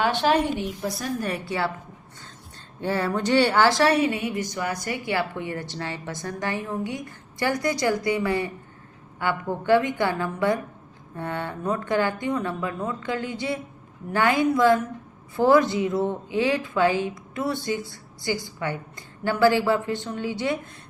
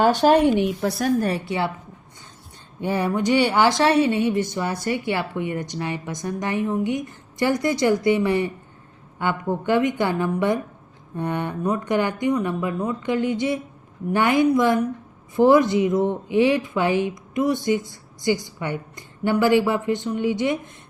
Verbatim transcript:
आशा ही नहीं पसंद है कि आपको मुझे आशा ही नहीं विश्वास है कि आपको ये रचनाएं पसंद आई होंगी। चलते चलते मैं आपको कवि का नंबर नोट कराती हूँ। नंबर नोट कर लीजिए, nine one four zero eight five to six six five. Number एक बार फिर सुन लीजिए,